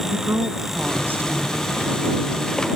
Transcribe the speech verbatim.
Group